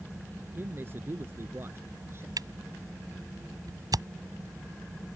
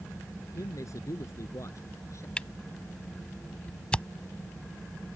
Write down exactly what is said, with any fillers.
In they sedulously watched, shouting.